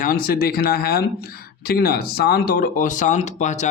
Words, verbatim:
ध्यान से देखना है, ठीक ना। शांत और अशांत पहचान